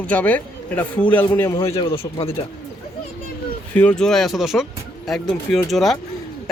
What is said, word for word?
যাবে, এটা ফুল অ্যালুমিনিয়াম হয়ে যাবে দর্শক। মাদিটা পিওর জোড়ায় আছে দর্শক, একদম পিওর জোড়া।